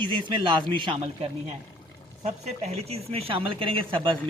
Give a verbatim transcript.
चीज़ें इसमें लाजमी शामिल करनी है। सबसे पहली चीज़ इसमें शामिल करेंगे सब्ज़